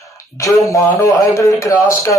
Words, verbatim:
जो मानो hybrid cross का